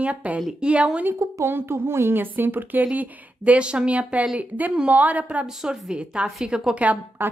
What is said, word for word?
minha pele. E é o único ponto ruim, assim, porque ele deixa a minha pele, demora para absorver, tá? Fica com aquela,